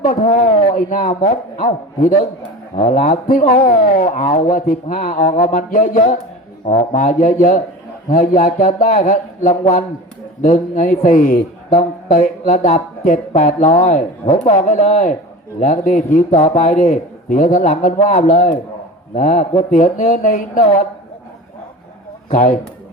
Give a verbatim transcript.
มาโทไอ้หน้ามดเอ้าทีนึงเอาละที่โอ้เอาว่าสิบห้าออกมามันเยอะๆออกมาเยอะๆถ้าอยากจะได้ครับรางวัลหนึ่งในสี่ต้องเตะระดับเจ็ดแปดร้อยผมบอกให้เลยแล้วนี่ทีมต่อไปดิเสียถลังกันว่าเลยนะก๋วยเตี๋ยวเนื้อในโนดไก่